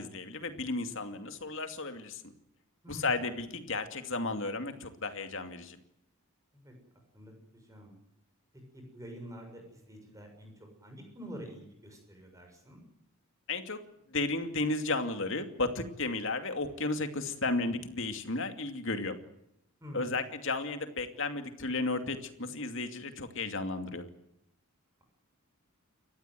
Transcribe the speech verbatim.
izleyebilir ve bilim insanlarına sorular sorabilirsin. Bu sayede bilgi gerçek zamanlı öğrenmek çok daha heyecan verici. Evet, aklımda tutacağım. Peki bu yayınlarda izleyiciler en çok hangi konulara ilgi gösteriyor dersin? En çok derin deniz canlıları, batık gemiler ve okyanus ekosistemlerindeki değişimler ilgi görüyor. Hımm. Özellikle canlı yayında beklenmedik türlerin ortaya çıkması izleyicileri çok heyecanlandırıyor.